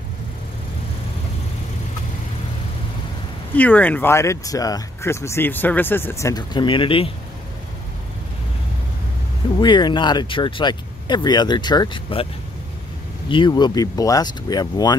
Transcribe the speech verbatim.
You were invited to uh, Christmas Eve services at Central Community. We are not a church like every other church, but you will be blessed. We have one